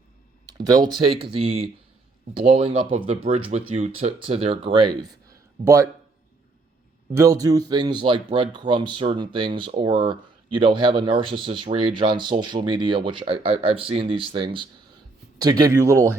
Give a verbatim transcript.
they'll take the blowing up of the bridge with you to, to their grave. But they'll do things like breadcrumb certain things, or, you know, have a narcissist rage on social media, which I, I, I've seen these things, to give you little